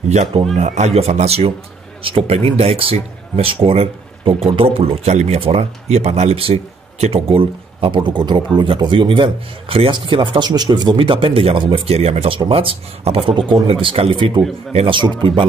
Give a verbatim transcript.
για τον Άγιο Αθανάσιο στο πενήντα έξι με σκόρερ τον Κοντρόπουλο. Και άλλη μια φορά η επανάληψη και τον γκολ από τον Κοντρόπουλο για το δύο μηδέν. Χρειάστηκε να φτάσουμε στο εβδομήντα πέντε για να δούμε ευκαιρία μετά στο μάτς. Από αυτό το κόρνερ της Καλυφίτου, ένα σουτ που η μπάλα